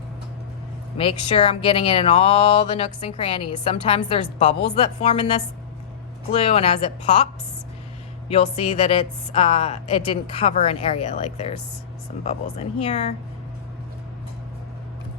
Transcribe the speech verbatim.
Make sure I'm getting it in all the nooks and crannies. Sometimes there's bubbles that form in this glue, and as it pops, you'll see that it's uh, it didn't cover an area. Like there's some bubbles in here.